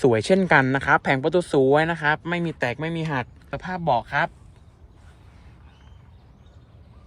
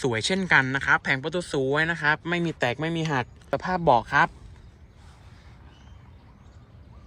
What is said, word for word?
สวยเช่นกันนะครับแผงประตูสวยนะครับไม่มีแตกไม่มีหักสภาพเบาะครับ